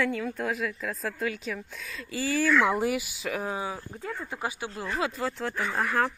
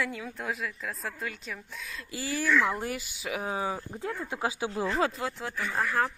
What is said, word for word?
За ним тоже красотульки. И малыш, э, где ты только что был? Вот, вот, вот он, ага.